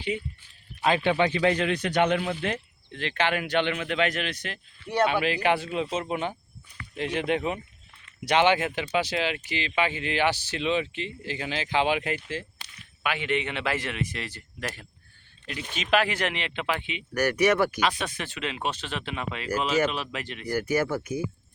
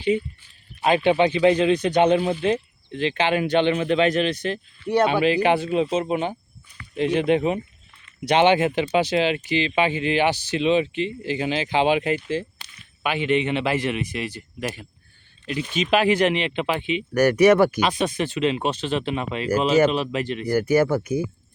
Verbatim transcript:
পাখি আরেকটা পাখি বাইজা রয়েছে জালের মধ্যে, এই যে কারেন্ট জালের মধ্যে বাইজা রয়েছে। আমরা এই কাজগুলো করব না। এই যে দেখুন জ্বালা ক্ষেতের পাশে আর কি পাখিটি আসছিল আর কি এখানে খাবার খাইতে, পাখিটা এখানে বাইজা রয়েছে। এই যে দেখেন এটি কি পাখি জানি, একটা পাখি টিয়া পাখি। আস্তে আস্তে ছুটেন কষ্ট যাতে না পাই, গলা টলাত বাইজা রয়েছে টিয়া পাখি।